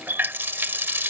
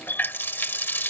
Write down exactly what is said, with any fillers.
(no speech)